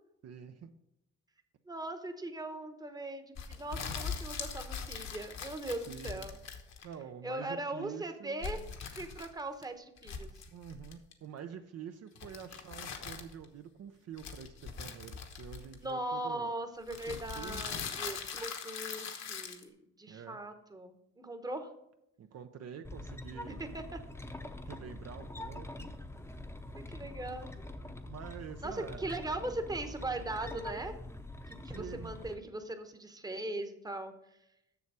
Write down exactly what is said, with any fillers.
Sim. Nossa, eu tinha um também. De... fi- Nossa, como que eu gostava do pilha? Meu Deus do Sim. céu. Não, o Eu mais era um C D difícil. e trocar o set de pilhas. Uhum. O mais difícil foi achar um fone de ouvido com fio para espetar nele, porque hoje em dia é tudo Nossa, Bluetooth. verdade. Bluetooth. De É, fato. Encontrou? encontrei, consegui relembrar um pouco, Ai, que legal. mas Nossa, que ah, legal você ter isso guardado, né? Que, que você sim, manteve, que você não se desfez e tal.